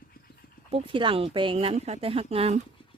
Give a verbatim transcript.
ปลูกที่หลังแปลงนั้นค่ะแต่หักงาม